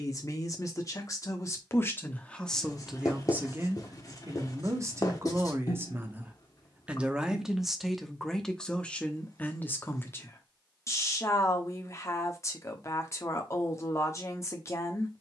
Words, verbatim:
These means Mister Chexter was pushed and hustled to the office again in a most inglorious manner, and arrived in a state of great exhaustion and discomfiture. Shall we have to go back to our old lodgings again?